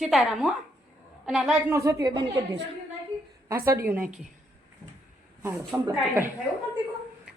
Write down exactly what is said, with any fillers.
સીતારામ હો. અને આ લાઈટ નો જોતી હોય બંધ કરી દેજો. હા સડિયું નાખી. હા કમ્પ્લીટ.